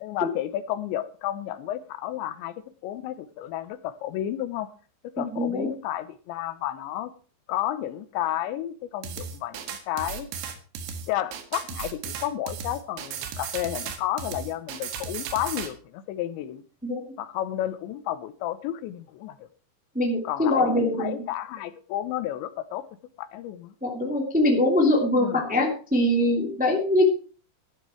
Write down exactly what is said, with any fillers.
Nhưng mà chị phải công nhận công nhận với Thảo là hai cái thức uống đấy thực sự đang rất là phổ biến đúng không? Rất là phổ biến tại Việt Nam và nó có những cái cái công dụng và những cái tác hại thì chỉ có mỗi cái phần cà phê thì nó có thôi là do mình đừng có uống quá nhiều thì nó sẽ gây nghiện và không nên uống vào buổi tối trước khi đi ngủ là được. Mình còn lại mình, mình thấy cả hai thức uống nó đều rất là tốt cho sức khỏe luôn á. Dạ, đúng rồi, khi mình uống một lượng vừa phải thì đấy như